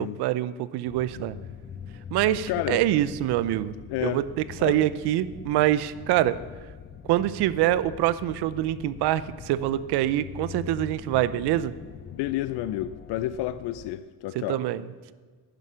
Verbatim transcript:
eu parei um pouco de gostar. Mas cara, é isso, meu amigo. É. Eu vou ter que sair aqui, mas, cara, quando tiver o próximo show do Linkin Park, que você falou que quer ir, com certeza a gente vai, beleza? Beleza, meu amigo. Prazer falar com você. Tchau, você tchau. Também.